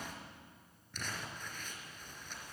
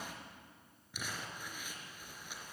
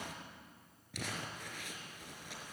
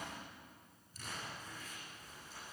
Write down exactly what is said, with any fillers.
(no speech)